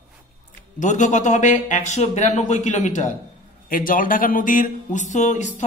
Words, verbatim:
দৈর্ঘ্য কত হবে একশো বিরানব্বই কিলোমিটার। এই জলঢাকা নদীর উৎস স্থল